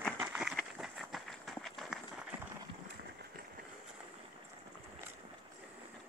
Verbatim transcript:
(no speech)